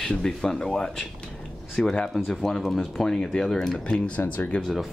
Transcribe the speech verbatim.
Should be fun to watch. See what happens if one of them is pointing at the other and the ping sensor gives it a